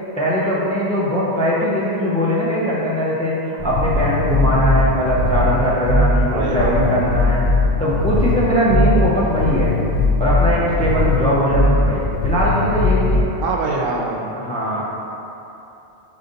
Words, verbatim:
पहले तो अपने जो बहुत फाइव जैसे जो बोले ना कई करते हैं, जैसे अपने पैर को घुमाना है, मतलब स्टार्ट करना है, स्टाइल करना है, तो उस चीज़ से मेरा मेन फोकस वही है और अपना एक स्टेबल जॉब हो जाए फिलहाल तो यही। हाँ भाई हाँ हाँ